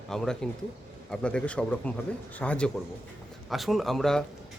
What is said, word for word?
আমরা কিন্তু আপনাদেরকে সব রকমভাবে সাহায্য করব। আসুন আমরা